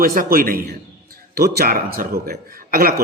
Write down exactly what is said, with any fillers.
ऐसा कोई नहीं है। तो चार आंसर हो गए। अगला